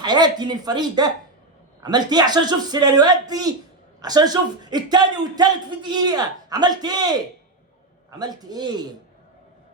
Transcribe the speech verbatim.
حياتي للفريق ده. عملت ايه عشان اشوف السيناريوهات دي؟ عشان اشوف التاني والتالت في دقيقة. عملت ايه؟ عملت ايه؟